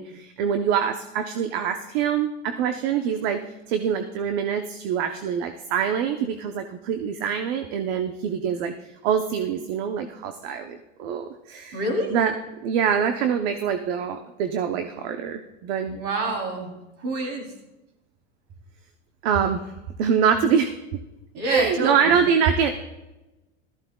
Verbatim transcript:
And when you ask actually ask him a question, he's like taking like three minutes to actually like silent. He becomes like completely silent, and then he begins like all serious, you know, like hostile. Like, oh, really? That yeah, that kind of makes like the the job like harder. But wow, who is? Um, not to be. Yeah. No, I don't think that can.